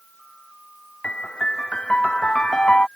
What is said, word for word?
(no speech)